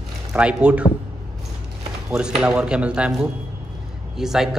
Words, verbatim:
tripod और इसके अलावा और क्या मिलता है हमको, ये शायद